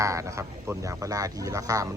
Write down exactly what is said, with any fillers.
นะครับต้นยางพาราที่ราคามัน